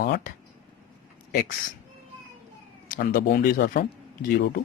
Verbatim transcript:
not x, and the boundaries are from zero to